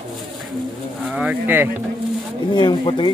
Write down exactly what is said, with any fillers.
Oke. Ini yang potong